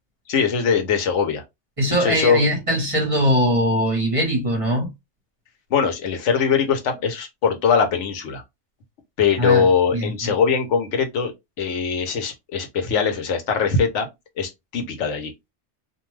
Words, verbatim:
Sí, eso es de, de Segovia. De Eso, hecho, eh, allá eso, está el cerdo ibérico, ¿no? bueno, el cerdo ibérico está, es por toda la península, Ah, pero bien, en bien. Segovia en concreto eh, es, es especial, es- o sea, esta receta es típica de allí.